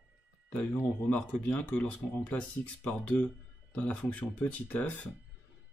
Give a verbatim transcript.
D'ailleurs, on remarque bien que lorsqu'on remplace x par deux dans la fonction petit f,